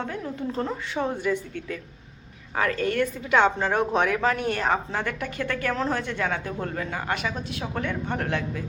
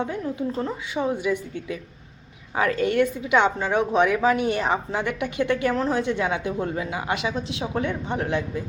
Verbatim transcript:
হবে নতুন কোনো সহজ রেসিপিতে। আর এই রেসিপিটা আপনারাও ঘরে বানিয়ে আপনাদেরটা খেতে কেমন হয়েছে জানাতে ভুলবেন না। আশা করছি সকলের ভালো লাগবে।